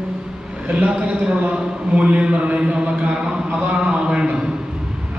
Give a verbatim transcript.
എല്ലാ തരത്തിലുള്ള മൂല്യം നിർണ്ണയിക്കാനുള്ള കാരണം അതാണ് ആവേണ്ടത്.